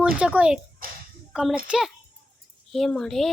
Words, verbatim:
বলছে কই কামড়াচ্ছে এ মারে